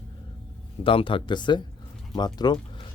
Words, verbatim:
দাম থাকতেছে মাত্র